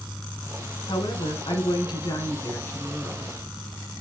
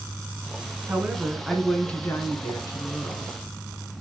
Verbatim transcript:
However, I'm going to dine there tomorrow.